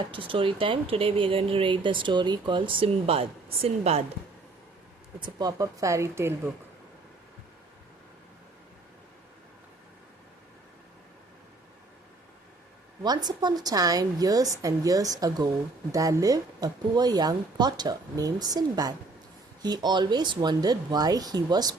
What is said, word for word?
Back to story time. Today we are going to read the story called Sinbad. Sinbad. It's a pop-up fairy tale book. Once upon a time, years and years ago, there lived a poor young potter named Sinbad. He always wondered why he was